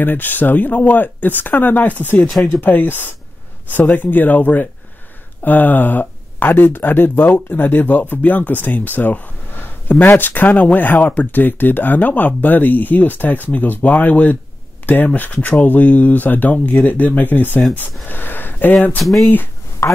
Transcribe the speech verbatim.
So, you know what? It's kind of nice to see a change of pace so they can get over it. Uh, I did I did vote, and I did vote for Bianca's team. So the match kind of went how I predicted. I know my buddy, he was texting me, goes, why would Damage Control lose? I don't get it. Didn't make any sense. And to me,